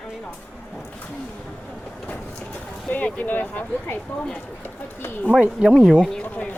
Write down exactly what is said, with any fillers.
อันนี้หรอไม่อยากกินอะไรคะหรือไข่ต้มข้าวจี่ไม่ยังไม่หิว